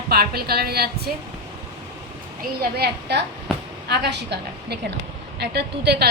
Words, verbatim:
Purple কালারে যাচ্ছে, এই যাবে একটা আকাশি কালার, দেখে নাও, একটা তুতে কালার।